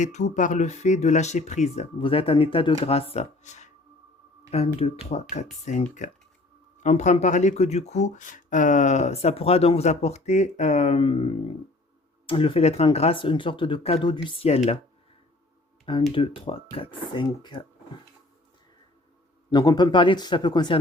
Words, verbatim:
Et tout par le fait de lâcher prise. Vous êtes en état de grâce. un, deux, trois, quatre, cinq. On peut en parler que du coup, euh, ça pourra donc vous apporter euh, le fait d'être en grâce, une sorte de cadeau du ciel. un, deux, trois, quatre, cinq. Donc on peut me parler, tout ça peut concerner